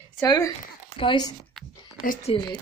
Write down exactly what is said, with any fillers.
So, guys, let's do it.